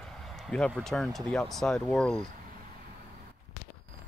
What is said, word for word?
You have returned to the outside world.